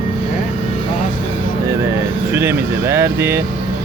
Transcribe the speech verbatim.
Evet, süremizi verdi.